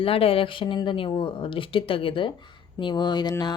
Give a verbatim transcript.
ಎಲ್ಲ ಡೈರೆಕ್ಷನಿಂದ ನೀವು ದೃಷ್ಟಿ ತೆಗೆದು ನೀವು ಇದನ್ನು